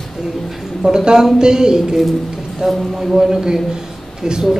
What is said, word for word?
eh, importante y que, que está muy bueno que, que surja